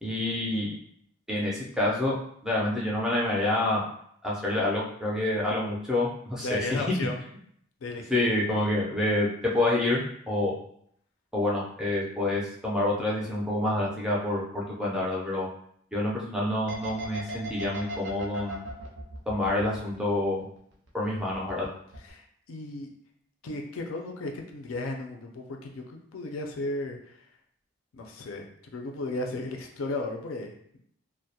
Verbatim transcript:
Y en ese caso, realmente yo no me animaría a hacerle algo, creo que a lo mucho, no Le sé darías si, la opción de elegir. sí, como que de- te puedes ir o, o bueno, eh, puedes tomar otra decisión un poco más drástica por, por tu cuenta, ¿verdad? Pero yo en lo personal no, no me sentiría muy cómodo con tomar el asunto por mis manos, ¿verdad? ¿Y qué, qué rol no crees que tendrías en un grupo? Porque yo creo que podría ser, no sé, yo creo que podría ser el explorador por ahí.